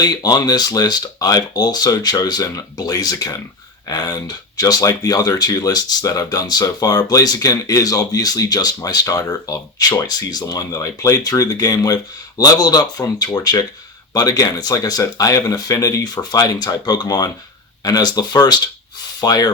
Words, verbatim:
On this list, I've also chosen Blaziken. And just like the other two lists that I've done so far, Blaziken is obviously just my starter of choice. He's the one that I played through the game with, leveled up from Torchic. But again, it's like I said, I have an affinity for fighting type Pokemon. And as the first fire